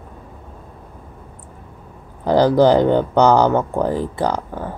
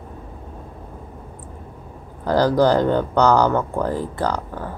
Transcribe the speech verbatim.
係啦，都係嘅巴乜鬼格啊！